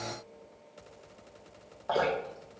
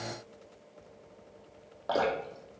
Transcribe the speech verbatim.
(no speech)